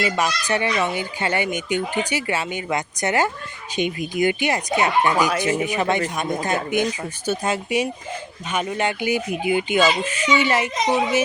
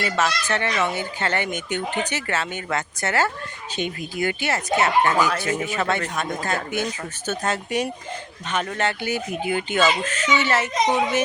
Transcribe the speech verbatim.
বাচ্চারা রঙের খেলায় মেতে উঠেছে, গ্রামের বাচ্চারা। সেই ভিডিওটি আজকে আপনাদের জন্য। সবাই ভালো থাকবেন, সুস্থ থাকবেন। ভালো লাগলে ভিডিওটি অবশ্যই লাইক করবেন।